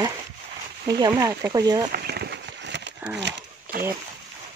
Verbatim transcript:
ไม่เยอะมากแต่ก็เยอะอ้าวเก็บ